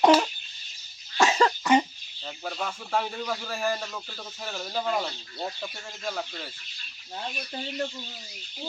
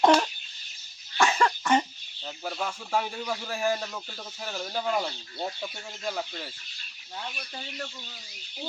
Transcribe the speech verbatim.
একবার বাসুর দামি দামি বাসুর রেখে না লোকাল টাকা ছেড়ে গেল না ভালো লাগবে এক সপ্তাহে দেড় লাখ করে আছে না বলতে হলো